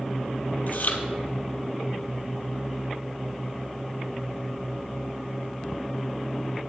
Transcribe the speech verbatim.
(no speech)